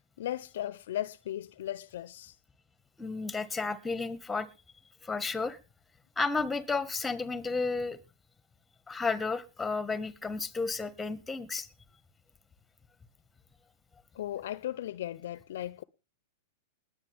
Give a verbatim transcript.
Less stuff, less paste, less stress. Mm, that's appealing for for sure. I'm a bit of sentimental horror uh, when it comes to certain things. Oh, I totally get that. Like